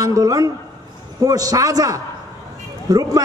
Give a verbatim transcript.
आन्दोलनको साझा रूपमा